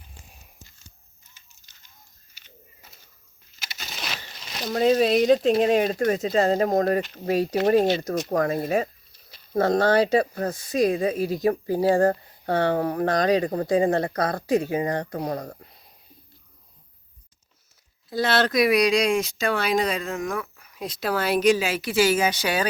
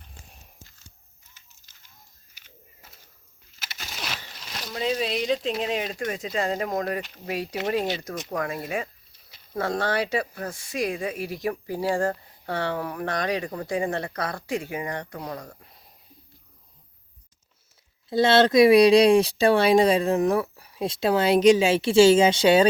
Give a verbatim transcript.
നമ്മൾ ഈ വെയിലത്ത് ഇങ്ങനെ എടുത്ത് വെച്ചിട്ട് അതിൻ്റെ മുകളിൽ ഒരു വെയിറ്റും കൂടി ഇങ്ങനെ എടുത്ത് വെക്കുവാണെങ്കിൽ നന്നായിട്ട് പ്രസ് ചെയ്ത് ഇരിക്കും. പിന്നെ അത് നാളെ എടുക്കുമ്പോഴത്തേനും നല്ല കറുത്തിരിക്കും ഇതിനകത്ത് മുളക്. എല്ലാവർക്കും ഈ വീഡിയോ ഇഷ്ടമായെന്ന് കരുതുന്നു. ഇഷ്ടമായെങ്കിൽ ലൈക്ക് ചെയ്യുക, ഷെയർ